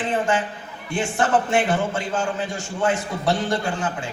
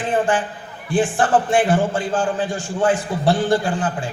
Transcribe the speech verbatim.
नहीं होता है। ये सब अपने घरों परिवारों में जो शुरू हुआ इसको बंद करना पड़ेगा।